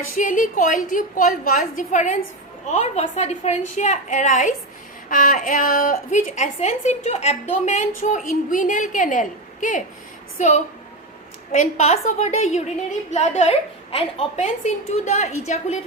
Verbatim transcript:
Partially coiled tube called vas deferens or vasa deferentia arise, uh, uh, which ascends into abdomen through inguinal canal. Okay, so and pass over the urinary bladder and opens into the ejaculatory